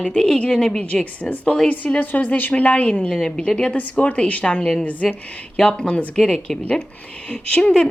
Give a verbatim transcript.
de ilgilenebileceksiniz. Dolayısıyla sözleşmeler yenilenebilir ya da sigorta işlemlerinizi yapmanız gerekebilir. Şimdi